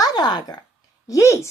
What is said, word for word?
Aanraker. Jezus.